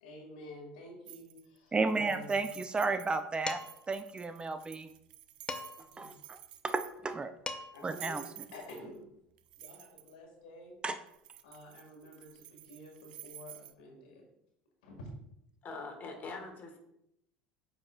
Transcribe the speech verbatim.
Amen. Thank you. Amen. Thank you. Sorry about that. Thank you, M L B, for, for announcement. Y'all have a blessed day. Uh, and remember to forgive before offended. Uh, and Anna just